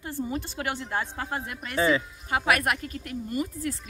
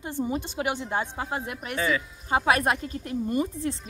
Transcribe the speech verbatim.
Muitas curiosidades para fazer para esse é. rapaz aqui que tem muitos inscritos.